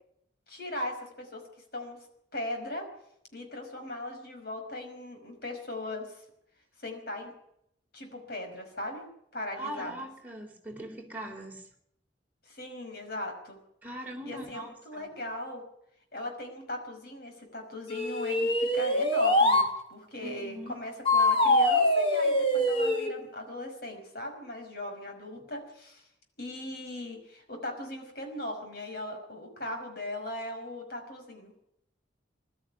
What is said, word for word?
tirar essas pessoas que estão pedra e transformá-las de volta em, em pessoas sem estar em tipo pedra, sabe? Paralisadas. Caracas, petrificadas. Sim, exato. E Caramba, assim, é muito nossa. legal. Ela tem um tatuzinho, esse tatuzinho ele fica enorme, porque Uhum. começa com ela criança e aí depois ela vira adolescente, sabe? Mais jovem, adulta. E o tatuzinho fica enorme, aí ela- o carro dela é o tatuzinho.